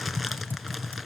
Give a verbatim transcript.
(no speech)